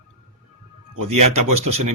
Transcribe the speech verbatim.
Odiad á vuestros enemigos